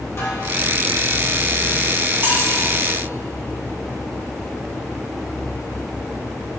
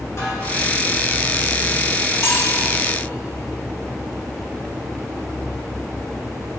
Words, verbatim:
(no speech)